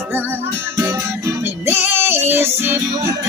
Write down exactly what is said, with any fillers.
nesse mundo.